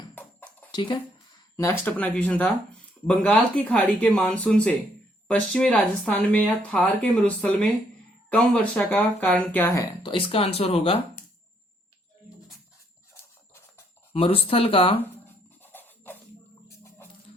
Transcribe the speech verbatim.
ठीक है। नेक्स्ट अपना क्वेश्चन था, बंगाल की खाड़ी के मानसून से पश्चिमी राजस्थान में या थार के मरुस्थल में कम वर्षा का कारण क्या है? तो इसका आंसर होगा मरुस्थल का